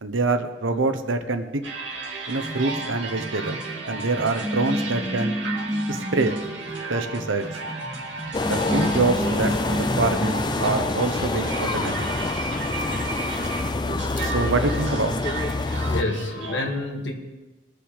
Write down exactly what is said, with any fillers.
and there are robots that can pick you know fruits and vegetable, and there are drones that can spray pesticides, and few jobs in that in farming are also being automated. So what do you think about? Yes, when the